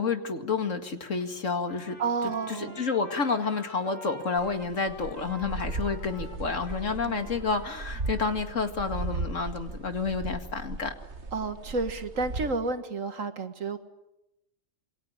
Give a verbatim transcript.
我会主动地去推销，就是就就是哦。就是我看到他们朝我走过来，我已经在抖，然后他们还是会跟你过来，然后说：“你要不要买这个？这是当地特色，怎么怎么怎么样，怎么怎么样。”就会有点反感。哦，确实，但这个问题的话，感觉